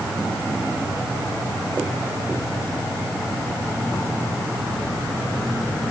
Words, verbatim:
(no speech)